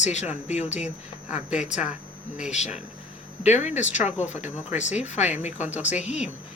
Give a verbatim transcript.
on building a better nation. During the struggle for democracy, Fayemi talk say him